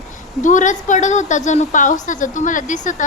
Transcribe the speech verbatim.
दूरच पडत होता जणू पावसाचा. तुम्हाला दिसत